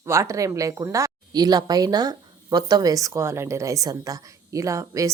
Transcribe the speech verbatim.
water ఏం లేకుండా ఇలా పైన మొత్తం వేసుకోవాలండి రైస్ అంతా ఇలా వేసి